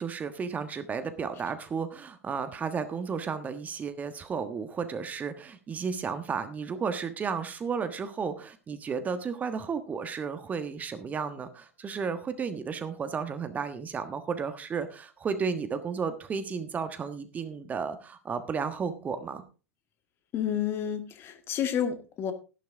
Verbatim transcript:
就是非常直白地表达出，呃，他在工作上的一些错误，或者是一些想法。你如果是这样说了之后，你觉得最坏的后果是会什么样呢？就是会对你的生活造成很大影响吗？或者是会对你的工作推进造成一定的，呃，不良后果吗？嗯，其实我